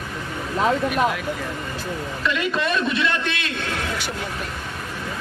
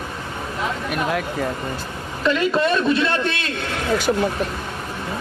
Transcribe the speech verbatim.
कल एक और गुजराती